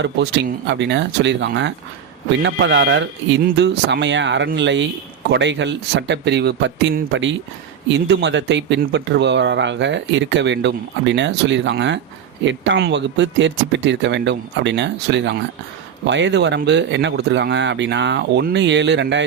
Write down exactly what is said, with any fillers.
Posting அப்படின்னு சொல்லியிருக்காங்க. விண்ணப்பதாரர் இந்து சமய அறநிலை கொடைகள் சட்டப்பிரிவு பத்தின் படி இந்து மதத்தை பின்பற்றுபவராக இருக்க வேண்டும் அப்படின்னு சொல்லியிருக்காங்க. எட்டாம் வகுப்பு தேர்ச்சி பெற்றிருக்க வேண்டும் அப்படின்னு சொல்லியிருக்காங்க. வயது வரம்பு என்ன கொடுத்துருக்காங்க அப்படின்னா ஒன்று ஏழு ரெண்டாயிரத்தி